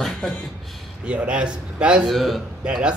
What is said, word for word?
Yeah, that's that's yeah. that, that's